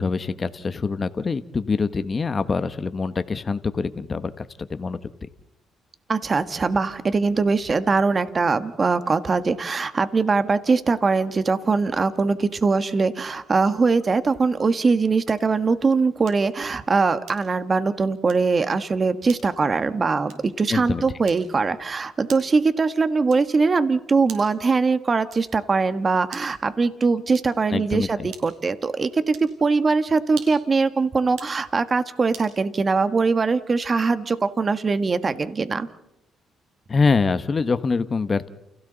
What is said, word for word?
ভাবে সেই কাজটা শুরু না করে একটু বিরতি নিয়ে আবার আসলে মনটাকে শান্ত করে কিন্তু আবার কাজটাতে মনোযোগ দেই। আচ্ছা, আচ্ছা। বাহ! এটা কিন্তু বেশ দারুণ একটা আ কথা যে আপনি বারবার চেষ্টা করেন যে যখন আ কোনো কিছু আসলে আ হয়ে যায় তখন ওই সেই জিনিসটাকে আবার নতুন করে আ আনার বা নতুন করে আসলে চেষ্টা করার বা একটু শান্ত একদমই ঠিক। হয়েই করার। তো সেক্ষেত্রে আসলে আপনি বলেছিলেন আপনি একটু আ ধ্যানের করার চেষ্টা করেন বা আপনি একটু চেষ্টা করেন নিজের একদমই তাই। সাথেই করতে। তো এক্ষেত্রে কি পরিবারের সাথেও কি আপনি এরকম কোনো আ কাজ করে থাকেন কিনা বা পরিবারের কেউ সাহায্য কখনো আসলে নিয়ে থাকেন কিনা? হ্যাঁ, আসলে যখন এরকম ব্যর্থ